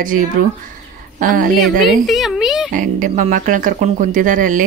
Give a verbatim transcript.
ಅಜ್ಜಿ ಇಬ್ರು ಅಲ್ಲೇ ಇದ್ದಾರೆ ಅಂಡ್ ಮೊಮ್ಮಕ್ಕಳನ್ನ ಕರ್ಕೊಂಡು ಕುಂತಿದ್ದಾರೆ ಅಲ್ಲೇ.